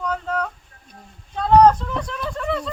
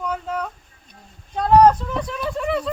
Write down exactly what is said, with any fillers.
বল দাও। চলো শুরু শুরু শুরু